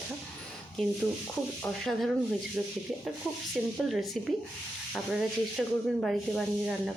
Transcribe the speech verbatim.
পরোটা, কিন্তু খুব অসাধারণ হয়েছিল খেতে আর খুব সিম্পল রেসিপি। আপনারা চেষ্টা করবেন বাড়িতে বানিয়ে রান্না